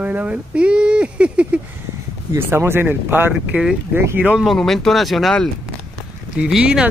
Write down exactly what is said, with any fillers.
Y estamos en el parque de Girón, Monumento Nacional. Divina.